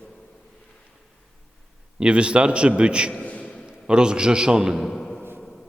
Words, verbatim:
Nie wystarczy być rozgrzeszonym.